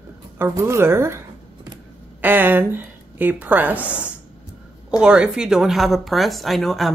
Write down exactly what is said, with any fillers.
a ruler and a press, or if you don't have a press, I know